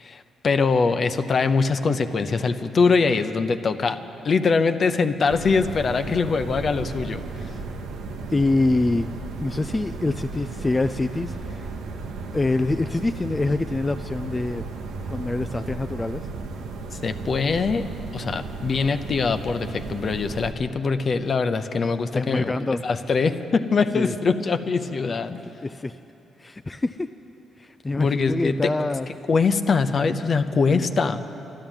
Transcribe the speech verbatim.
Pero eso trae muchas consecuencias al futuro y ahí es donde toca literalmente sentarse y esperar a que el juego haga lo suyo. Y no sé si el Cities sigue al Cities. El, el Cities tiene, es el que tiene la opción de poner desastres naturales. Se puede, o sea, viene activada por defecto, pero yo se la quito porque la verdad es que no me gusta es que me un desastre me sí. destruya mi ciudad. Sí. Porque es que, te, es que cuesta, ¿sabes? O sea, cuesta.